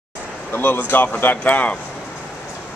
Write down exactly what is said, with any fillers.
the littlest golfer dot com.